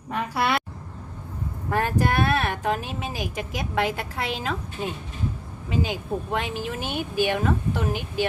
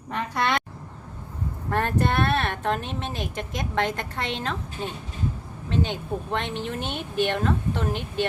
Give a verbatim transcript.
มาค่ะมาจ้าตอนนี้แม่เนกจะเก็บใบตะไคร้เนาะนี่แม่เนกปลูกไว้มีอยู่นิดเดียวเนาะต้นนิดเดียว